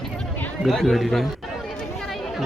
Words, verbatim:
गती गाडी आहे.